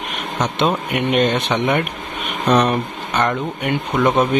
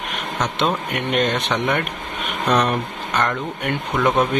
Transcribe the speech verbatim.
भात and salad आलू and फूलकोबी